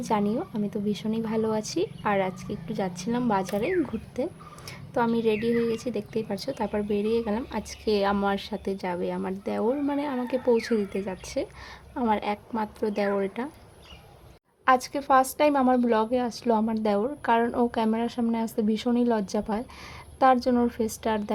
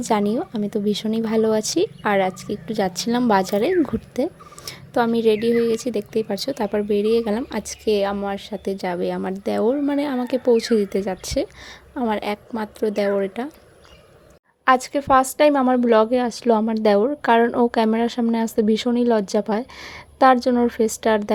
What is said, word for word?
জানিও। আমি তো ভীষণই ভালো আছি। আর আজকে একটু যাচ্ছিলাম বাজারে ঘুরতে, তো আমি রেডি হয়ে গেছি দেখতেই পারছো। তারপর বেরিয়ে গেলাম। আজকে আমার সাথে যাবে আমার দেওর, মানে আমাকে পৌঁছে দিতে যাচ্ছে আমার একমাত্র দেওর। এটা আজকে ফার্স্ট টাইম আমার ব্লগে আসলো আমার দেওর, কারণ ও ক্যামেরার সামনে আসতে ভীষণই লজ্জা পায়, তার জন্য ওর ফেসটা আর